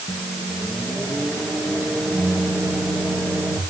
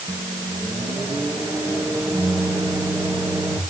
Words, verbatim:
(no speech)